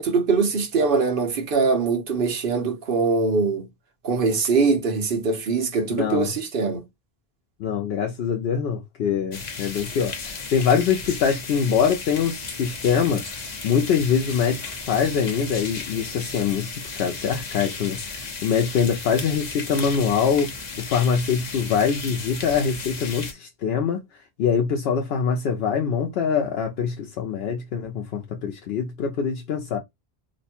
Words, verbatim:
tudo pelo sistema, né? Não fica muito mexendo com, com receita, receita física, é tudo pelo Não, sistema. não, graças a Deus não, porque é bem pior. Tem vários hospitais que, embora tenham um sistema, muitas vezes o médico faz ainda, e e isso assim é muito complicado, isso é arcaico, né? O médico ainda faz a receita manual, o farmacêutico vai, digita a receita no sistema, e aí o pessoal da farmácia vai e monta a prescrição médica, né, conforme está prescrito, para poder dispensar.